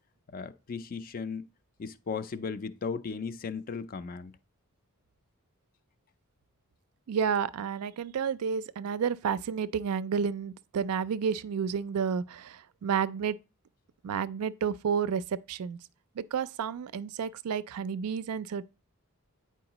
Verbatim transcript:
Uh, precision is possible without any central command. Yeah, and I can tell there's another fascinating angle in the navigation using the magnet magnetophore receptions because some insects like honeybees and certain